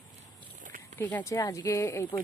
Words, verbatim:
ঠিক আছে, আজকে এই